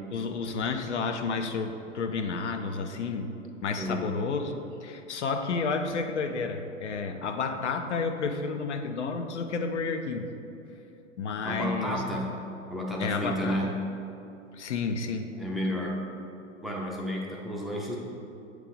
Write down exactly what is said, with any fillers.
Os os lanches eu acho mais tur turbinados, assim, mais Sim. saboroso. Só que olha pra você que doideira, eh, a batata eu prefiro do McDonald's do que do Burger King. A Mas batata? A batata é a frita, né? batata. Sim, sim. É melhor. Mano, mas o Mac tá com uns lanches